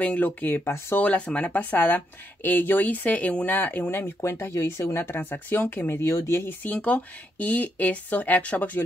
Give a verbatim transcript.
en lo que pasó la semana pasada, eh, yo hice en una, en una de mis cuentas, yo hice una transacción que me dio diez y cinco y esos extra bucks yo